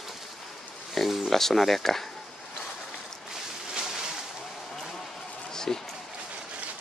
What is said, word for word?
en la zona de acá. Sí.